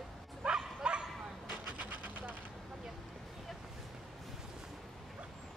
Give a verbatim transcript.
Сюда, ко мне. Нет.